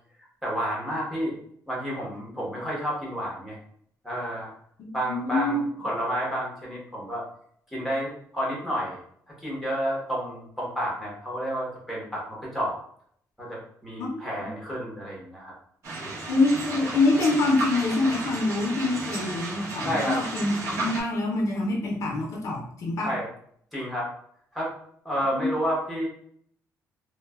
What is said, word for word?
แต่หวานมากพี่บางทีผมผมไม่ค่อยชอบกินหวานไงเออบางบางผลไม้บางชนิดผมก็กินได้พอนิดหน่อยถ้ากินเยอะตรงตรงปากเนี่ยเขาเรียกว่าจะเป็นปากนกกระจอกก็จะมีแผลขึ้นอะไรอย่างเงี้ยครับอันนี้คืออันนี้เป็นความจริงเลยใช่ไหมความรู้ที่เกิดมาใช่ครับข้างแล้วมันจะทำให้เป็นปากนกกระจอกจริงป่ะใช่จริงครับถ้าเออไม่รู้ว่าพี่